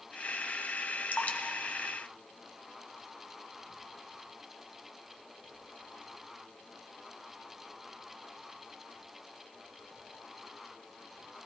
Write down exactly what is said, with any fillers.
(no speech)